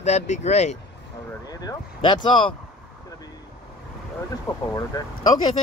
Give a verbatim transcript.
That'd be great. Alrighty, anything else? That's all. It's gonna be, uh, just pull forward, okay? Okay, thank you.